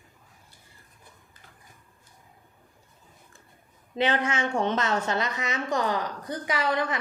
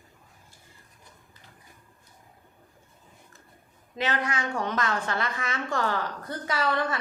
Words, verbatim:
แนวทางของบ่าวสารคามก็คือเก่าแล้วค่ะ